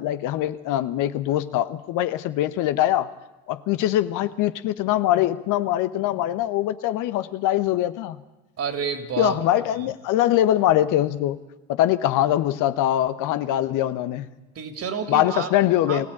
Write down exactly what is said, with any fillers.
Like हम एक मेरे एक दोस्त था, उसको भाई ऐसे ब्रेंच में लेटाया और पीछे से भाई पीठ में इतना मारे इतना मारे इतना मारे ना, वो बच्चा भाई हॉस्पिटलाइज हो गया था। अरे तो बाप हमारे टाइम में अलग लेवल मारे थे उसको, पता नहीं कहाँ का गुस्सा था, कहाँ निकाल दिया उन्होंने, टीचरों की बाद में बात सस्पेंड भी हो गए।